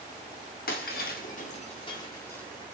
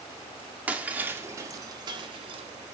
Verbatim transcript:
(no speech)